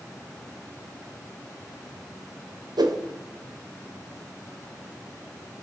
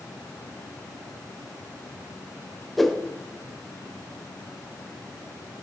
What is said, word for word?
(no speech)